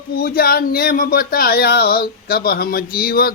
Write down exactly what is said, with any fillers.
पूजा name बताया, कब हम जीव